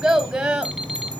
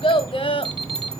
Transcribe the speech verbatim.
Go, girl.